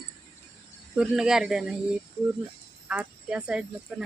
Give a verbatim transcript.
पूर्ण गार्डन आहे पूर्ण आत त्या साईडला पण